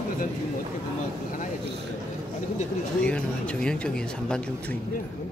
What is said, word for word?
이거는 정형적인 산반중투입니다.